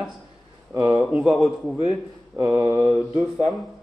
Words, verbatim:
Euh, on va retrouver euh, deux femmes